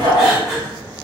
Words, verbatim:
(no speech)